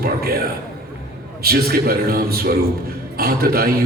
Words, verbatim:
पड़ गया, जिसके परिणाम स्वरूप आतताई